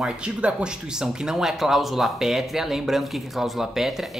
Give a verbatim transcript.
Um artigo da Constituição que não é cláusula pétrea, lembrando o que é cláusula pétrea,